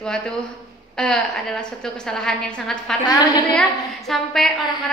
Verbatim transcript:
Suatu uh, adalah suatu kesalahan yang sangat fatal gitu ya, sampai orang-orang